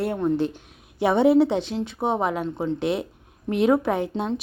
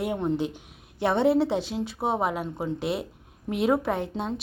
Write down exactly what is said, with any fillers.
ఉంది. ఎవరైనా దర్శించుకోవాలనుకుంటే మీరు ప్రయత్నం